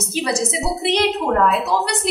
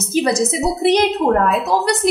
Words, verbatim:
की वजह से वो क्रिएट हो रहा है, तो ऑब्वियसली